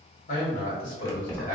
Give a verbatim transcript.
I am not disposed to